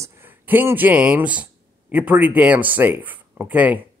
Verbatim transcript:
King James, you're pretty damn safe, okay?